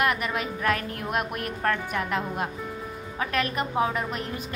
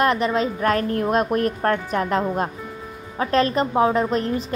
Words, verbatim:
Otherwise dry नहीं होगा, कोई एक पार्ट ज़्यादा होगा। और टेल्कम पाउडर को यूज़